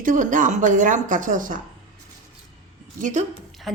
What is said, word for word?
இது வந்து ஐம்பது கிராம் கசகசா, இது